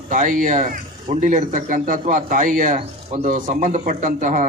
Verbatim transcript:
ತಾಯಿಯ ಉಂಡಿಲಿರ್ತಕ್ಕಂಥ ಅಥವಾ ತಾಯಿಯ ಒಂದು ಸಂಬಂಧಪಟ್ಟಂತಹ